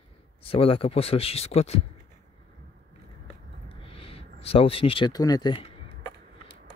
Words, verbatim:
Să văd dacă pot să-l și scot. Să aud și niște tunete.